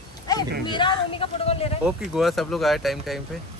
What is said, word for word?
मेरा रोमी का फोटो कौन ले रहा है? ओके गोवा सब लोग आए टाइम टाइम पे।